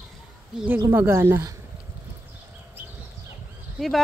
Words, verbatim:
Hindi gumagana. Diba?